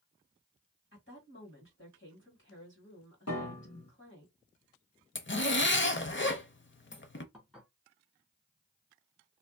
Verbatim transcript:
At that moment, there came from Kara's room a faint clang.